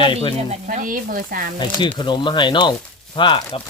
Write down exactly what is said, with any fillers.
ให้เพิ่นพอดีเบอร์สามให้ชื่อขนมมาให้น้องผ้ากับ